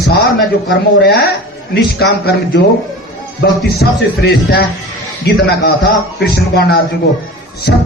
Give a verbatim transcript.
संसार में जो कर्म हो रहा है निष्काम कर्म योग भक्ति सबसे श्रेष्ठ है। गीता में कहा था कृष्ण भगवान अर्जुन को